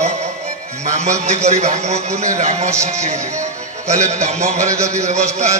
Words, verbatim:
मामलती करी भांगतुने राम शिखेले कहले तुम घरे जदि व्यवस्था